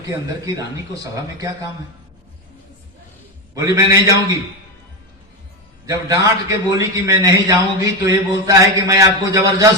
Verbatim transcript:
के अंदर की रानी को सभा में क्या काम है? बोली मैं नहीं जाऊंगी। जब डांट के बोली कि मैं नहीं जाऊंगी तो ये बोलता है कि मैं आपको जबरदस्त